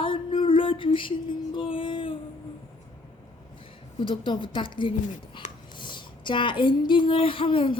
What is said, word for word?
안 눌러주시는 거예요. 구독도 부탁드립니다. 자, 엔딩을 하면서